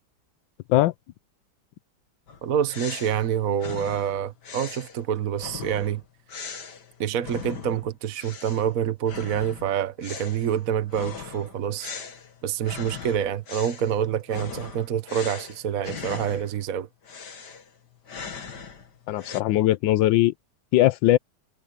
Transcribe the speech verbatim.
فاهم؟ خلاص ماشي يعني. هو اه شفت كله بس يعني شكلك انت ما كنتش مهتم قوي بهاري بوتر يعني، فاللي كان بيجي قدامك بقى وتشوفه خلاص. بس مش مشكلة يعني، انا ممكن اقول لك يعني انصحك انت تتفرج على السلسلة يعني، بصراحة هي لذيذة قوي. انا بصراحه من وجهه نظري في افلام